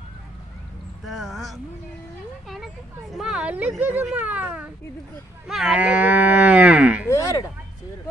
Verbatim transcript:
அழுகுதுமா.